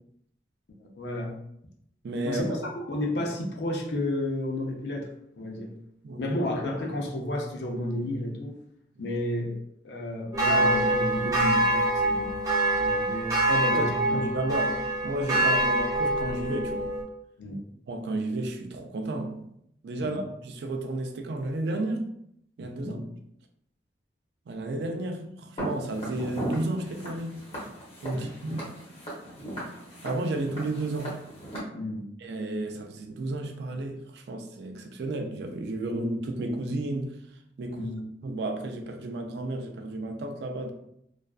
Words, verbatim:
Voilà. Mais Donc c'est pour ça qu'on n'est pas si proche qu'on aurait pu l'être, on va dire. Mais bon, après, après, quand on se revoit, c'est toujours bon délire et tout. Mais euh, voilà, en vrai, les vidéos, on n'est pas forcément. Ouais, mais toi, tu prends du là-bas. Moi, j'ai pas la même approche quand j'y vais, tu vois. Mm. Bon, quand j'y vais, je suis trop content. Déjà, là, j'y suis retourné, c'était quand? L'année dernière? Il y a deux ans. Ouais, l'année dernière. Franchement, ça faisait douze ans que je t'ai connu. Donc, avant, j'allais tous les deux ans. Mm. Et ça faisait douze ans que je parlais. Franchement, c'est exceptionnel. J'avais- J'ai vu toutes mes cousines, mes cousins. Bon, après, j'ai perdu ma grand-mère, j'ai perdu ma tante là-bas.